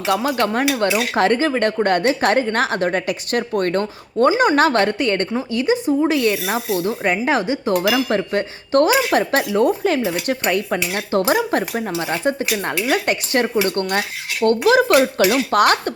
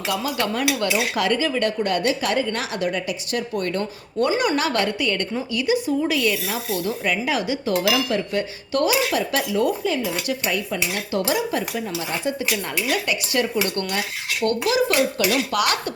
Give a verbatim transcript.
கம கமன்னு வரும். கருக விடக்கூடாது, கருகுனா அதோட டெக்ஸ்டர் போயிடும். ஒன்று ஒன்றா வறுத்து எடுக்கணும். இது சூடு ஏறினா போதும். ரெண்டாவது துவரம் பருப்பு. துவரம் பருப்பை லோ ஃப்ளேமில் வச்சு ஃப்ரை பண்ணுங்கள். துவரம் பருப்பு நம்ம ரசத்துக்கு நல்ல டெக்ஸ்டர் கொடுக்குங்க. ஒவ்வொரு பொருட்களும் பார்த்து